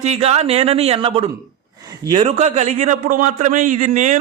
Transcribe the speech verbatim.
పూర్తిగా నేనని ఎన్నబడును. ఎరుక కలిగినప్పుడు మాత్రమే ఇది నేను